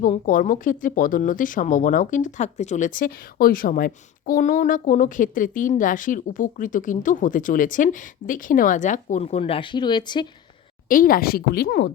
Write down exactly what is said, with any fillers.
এবং কর্মক্ষেত্রে পদোন্নতির সম্ভাবনাও কিন্তু থাকতে চলেছে ওই সময়। কোনো না কোনো ক্ষেত্রে তিন রাশির উপকৃত কিন্তু হতে চলেছেন। দেখে নেওয়া যাক কোন কোন রাশি রয়েছে এই রাশিগুলির মধ্যে।